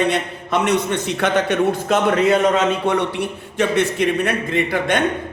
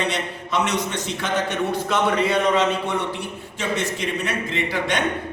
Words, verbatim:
हमने उसमें सीखा था कि रूट्स कब रियल और अनइक्वल होती हैं, जब डिस्क्रिमिनेंट ग्रेटर देन